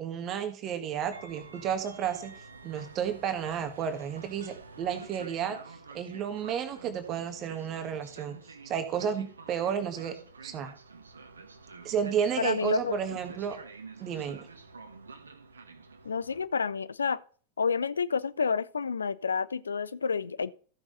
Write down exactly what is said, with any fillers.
una infidelidad, porque yo he escuchado esa frase, no estoy para nada de acuerdo. Hay gente que dice, la infidelidad es lo menos que te pueden hacer en una relación. O sea, hay cosas peores, no sé qué. O sea, se entiende que Para hay mí cosas, lo, por ejemplo, dime, no sí que para mí, o sea, obviamente hay cosas peores como maltrato y todo eso, pero hay, hay